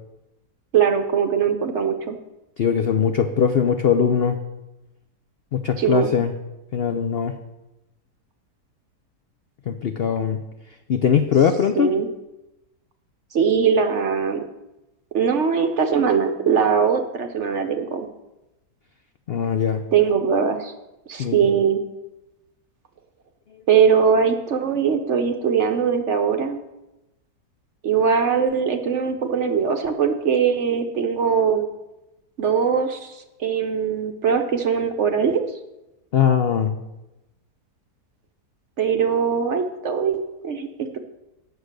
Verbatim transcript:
Claro, como que no importa mucho. Sí, porque son muchos profes, muchos alumnos, muchas Sí, po. clases. Al final, no, complicado. ¿Y tenéis pruebas pronto? Sí. Sí, la... No esta semana, la otra semana tengo, Ah, ya. tengo pruebas. Bu- Sí, pero ahí estoy, estoy estudiando desde ahora. Igual estoy un poco nerviosa porque tengo dos em, pruebas que son orales, Ah, pero ahí estoy.